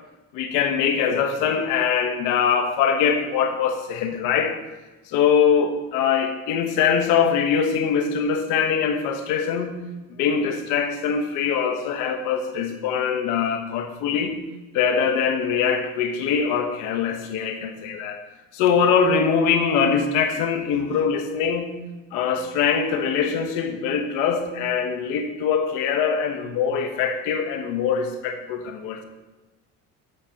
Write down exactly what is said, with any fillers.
we can make assumption and uh, forget what was said, right? So uh, in sense of reducing misunderstanding and frustration, being distraction free also help us respond uh, thoughtfully rather than react quickly or carelessly, I can say that. So overall, removing uh, distraction improve listening, uh, strength relationship, build trust, and lead to a clearer and more effective and more respectful conversation.